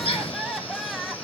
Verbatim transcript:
(no speech)